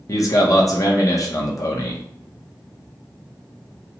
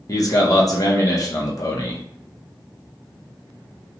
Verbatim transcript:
He's got lots of ammunition on the pony.